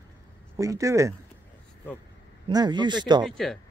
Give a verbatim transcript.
What are you doing? Stop. No, stop you stop.